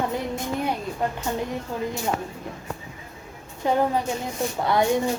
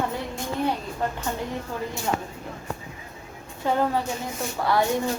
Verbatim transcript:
ਹਾਲੇ ਇੰਨੇ ਨਹੀਂ ਹੈਗੀ, ਪਰ ਠੰਡ ਜਿਹੀ ਥੋੜ੍ਹੀ ਜਿਹੀ ਲੱਗਦੀ ਹੈ। ਚਲੋ ਮੈਂ ਕਹਿੰਦੀ ਹਾਂ ਧੁੱਪ ਆ ਜੇ